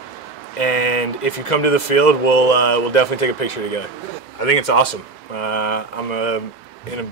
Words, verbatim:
And if you come to the field, we'll uh, we'll definitely take a picture together. I think it's awesome. Uh, I'm a, in a